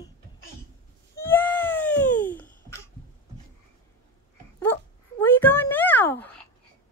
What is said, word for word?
Yay! Well, where are you going now?